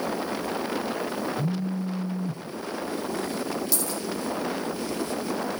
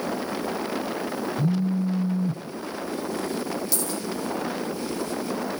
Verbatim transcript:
(no speech)